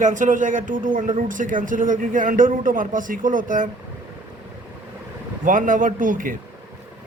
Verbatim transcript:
Cancel हो जाएगा, to to under root से कैंसिल होगा क्योंकि अंडर रूट हमारे पास इक्वल होता है वन ओवर टू के।